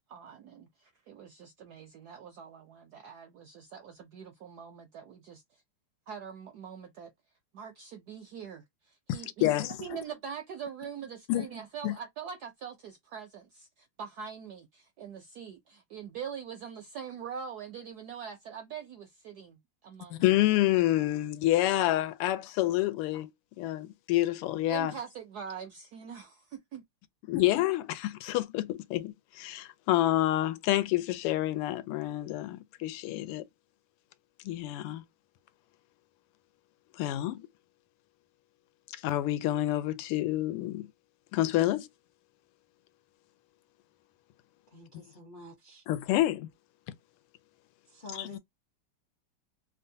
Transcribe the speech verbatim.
on, and it was just amazing. That was all I wanted to add, was just that was a beautiful moment that we just had our m- moment that Mark should be here. He, he's yes. sitting in the back of the room of the screening. I felt I felt like I felt his presence behind me in the seat. And Billy was on the same row and didn't even know it. I said, I bet he was sitting among us. Mm, yeah, absolutely. Yeah, beautiful. Yeah. Empathic vibes, you know. Yeah, absolutely. Uh, thank you for sharing that, Miranda. I appreciate it. Yeah. Well, are we going over to Consuelo? Thank you so much. Okay. So